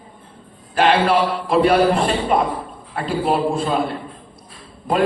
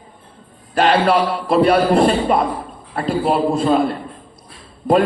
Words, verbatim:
তাই আইনত কবি আল হোসেন তো আগে গল্প শোনালেন।